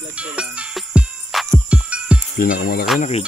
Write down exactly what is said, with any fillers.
Pinakamalaki nakita